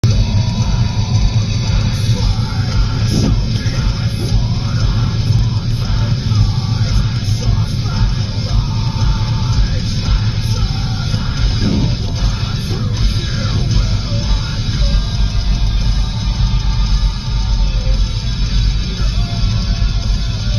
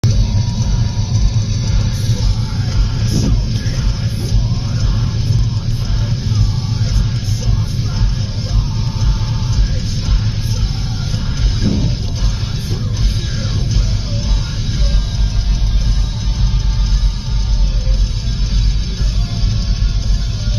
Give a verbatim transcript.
(no speech)